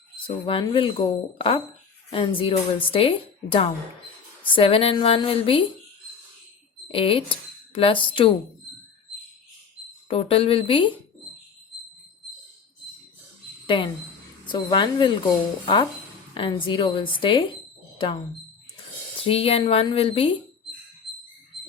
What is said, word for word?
So one will go up and zero will stay down. seven and one will be eight plus two. Total will be ten. So one will go up and zero will stay down. three and one will be